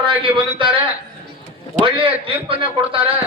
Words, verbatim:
ಬಂದಿದ್ದಾರೆ, ಒಳ್ಳೆಯ ತೀರ್ಪನ್ನೇ ಕೊಡ್ತಾರೆ.